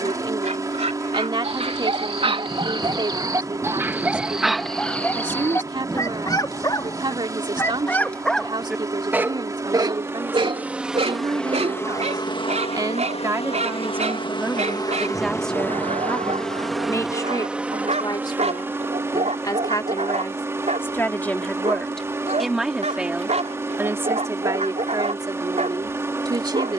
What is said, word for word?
England, and that hesitation gave favor to the captain's speech. As soon as Captain Morrell recovered his astonishment at the housekeeper's appearance on board the premises, and, guided by his own foreboding of the disaster that had happened, made straight for his wife's room. As Captain Ragg's stratagem had worked, it might have failed, unassisted by the occurrence of the morning, to achieve this